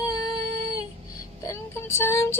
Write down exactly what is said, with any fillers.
เป็นคำถาม